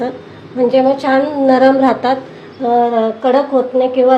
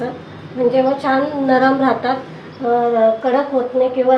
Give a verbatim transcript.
म्हणजे मग छान नरम राहतात, कडक होत नाही किंवा